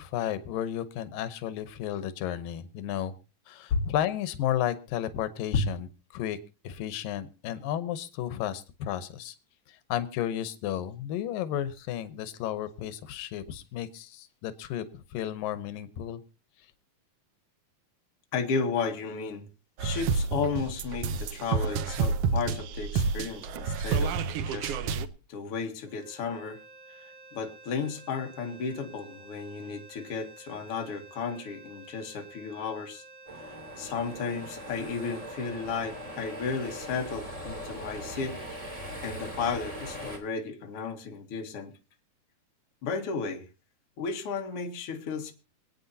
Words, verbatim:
vibe where you can actually feel the journey, you know. Flying is more like teleportation, quick, efficient, and almost too fast to process. I'm curious though, do you ever think the slower pace of ships makes the trip feel more meaningful? I get what you mean. Ships almost make the travel itself part of the experience For a instead lot of of people, just drugs. the way to get somewhere. But planes are unbeatable when you need to get to another country in just a few hours. Sometimes I even feel like I barely settled into my seat and the pilot is already announcing descent. By the way, which one makes you feel